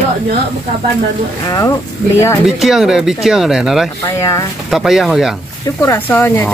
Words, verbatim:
nhớ một kapan baru. Tahu, beliau. Bikiang deh, bikiang deh, narai. Tapaya. Tapaya magang. Cukup rasanya.